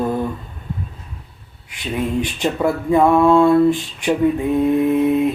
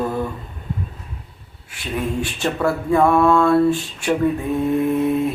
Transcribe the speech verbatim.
श्रीश्च प्रज्ञांश्च विदेहि